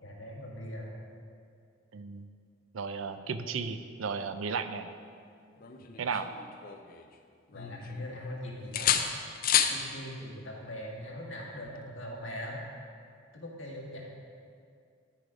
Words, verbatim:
Ừm, rồi, ờ, kim chi, rồi, ờ, mì lạnh này, cái nào? Mì lạnh hình như ăn qua dịp gì á. Kim chi thì tập về thì ăn lúc nào cũng được, bình thường là một bè thôi. Tteokbokki cũng vậy.